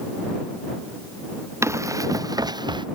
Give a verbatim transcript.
(no speech)